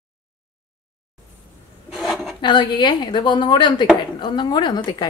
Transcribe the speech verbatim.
ഞാൻ നോക്കിക്കേ, ഇതിപ്പോൾ ഒന്നും കൂടി ഒന്ന് തിക്കായിട്ടുണ്ട്, ഒന്നും കൂടി ഒന്ന് തിക്കായി